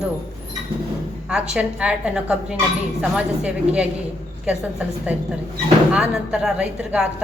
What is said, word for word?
Action add ಅನ್ನೋ ಕಂಪ್ನಿನಲ್ಲಿ ಸಮಾಜ ಸೇವಕಿಯಾಗಿ ಕೆಲಸ ಸಲ್ಲಿಸ್ತಾ ಇರ್ತಾರೆ. ಆ ನಂತರ ರೈತರಿಗೆ ಆಗ್ತಾ